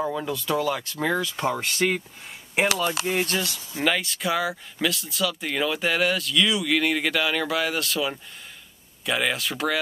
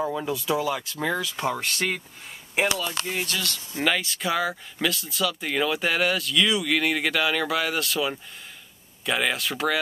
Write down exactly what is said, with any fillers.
Power windows, door locks, mirrors, power seat, analog gauges, nice car. Missing something, you know what that is? You, you need to get down here and buy this one. Gotta ask for Brad.